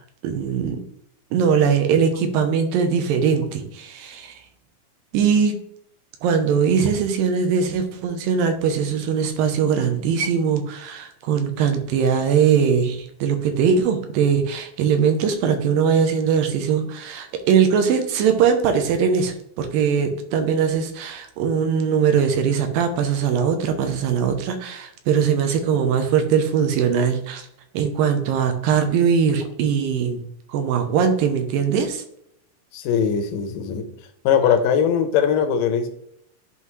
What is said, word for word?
Mm, No, la- el equipamiento es diferente. Y cuando hice sesiones de ese funcional, pues eso es un espacio grandísimo con cantidad de, de lo que te digo, de elementos para que uno vaya haciendo ejercicio. En el CrossFit se pueden parecer en eso, porque tú también haces un número de series acá, pasas a la otra, pasas a la otra, pero se me hace como más fuerte el funcional en cuanto a cardio y, y como aguante, ¿me entiendes? Sí, sí, sí, sí. Bueno, por acá hay un término que utiliza.